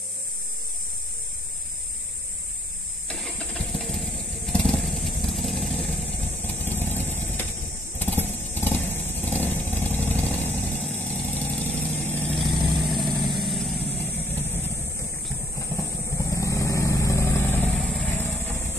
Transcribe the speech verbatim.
(no speech)